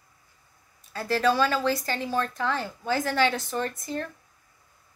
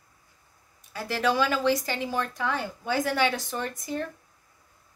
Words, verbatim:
And they don't want to waste any more time. Why is the Knight of Swords here?